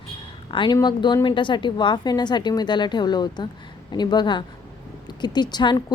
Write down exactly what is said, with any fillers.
आणि मग दोन मिनटासाठी वाफ येण्यासाठी मी त्याला ठेवलं होतं. आणि बघा किती छान